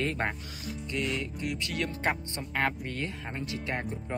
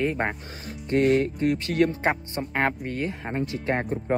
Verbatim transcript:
bà cái cứ phi yếm cắt xâm áp ví khả năng chỉ ca cục